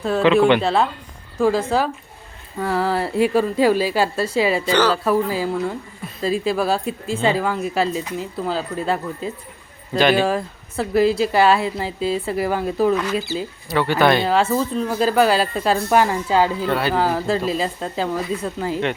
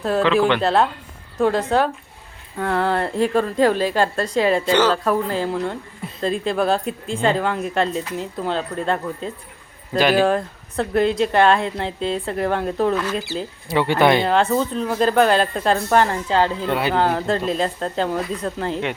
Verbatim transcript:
देऊन त्याला थोडंसं हे करून ठेवलंय, कारण तर शेळ्या त्याला खाऊ नये म्हणून. तर इथे बघा किती सारे वांगे काढलेत मी, तुम्हाला पुढे दाखवतेच. तर सगळे जे काय आहेत नाही ते सगळे वांगे तोडून घेतले आणि असं उचलून वगैरे बघायला लागतं, कारण पानांच्या आड हे दडलेले असतात त्यामुळे दिसत नाही.